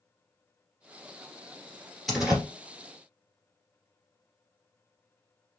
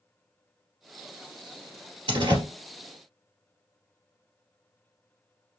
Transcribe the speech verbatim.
(no speech)